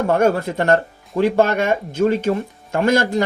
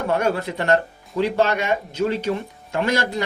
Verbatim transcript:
விமர்சித்தனர். குறிப்பாக ஜூலிக்கும் தமிழ்நாட்டில்